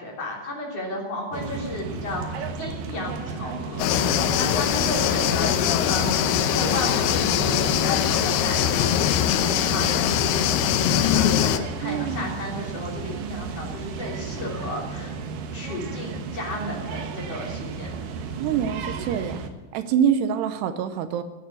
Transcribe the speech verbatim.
觉吧，他们觉得黄昏就是比较阴阳调和，那他们就觉得呃，万物是呃这个在太阳下山的时候，这个阴阳调就是最适合娶进家门的这个时间。哦，原来是这样。哎，今天学到了好多好多